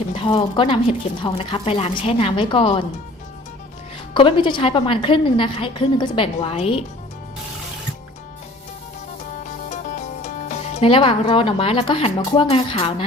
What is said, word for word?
เข็มทองก็นำเห็ดเข็มทองนะคะไปล้างแช่น้ำไว้ก่อนคุณแม่พี่จะใช้ประมาณครึ่งหนึ่งนะคะครึ่งหนึ่งก็จะแบ่งไว้ในระหว่างรอหน่อไม้แล้วก็หั่นมะขั่วงาขาวนะ